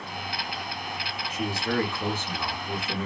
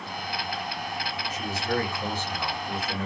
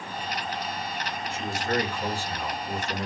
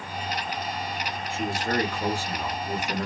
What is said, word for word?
She was very close now with the